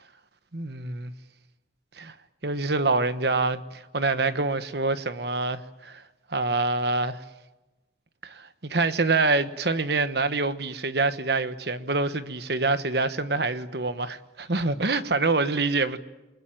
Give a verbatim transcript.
嗯，尤其是老人家，我奶奶跟我说什么啊、你看现在村里面哪里有比谁家谁家有钱，不都是比谁家谁家生的孩子多吗？反正我是理解不，